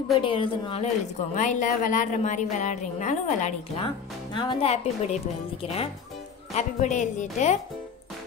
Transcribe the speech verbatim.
Birthday எழுதுனாலும் எழுதிக்கோங்க, இல்லை விளையாடுற மாதிரி விளையாடுறீங்கனாலும் விளையாடிக்கலாம். நான் வந்து ஹாப்பி பர்த்டே இப்போ எழுதிக்கிறேன். ஹாப்பி பர்த்டே எழுதிட்டு